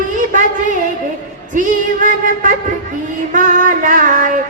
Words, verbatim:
बचेंगे जीवन पथ की मालाएं